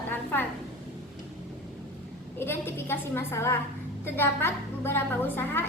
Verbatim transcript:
Arfan. Identifikasi masalah. Terdapat beberapa usaha